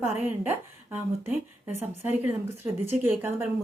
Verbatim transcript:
പറയുന്നുണ്ട് മുത്തേ സംസാരിക്കരുത്, നമുക്ക് ശ്രദ്ധിച്ച് കേൾക്കാമെന്ന് പറയുമ്പോൾ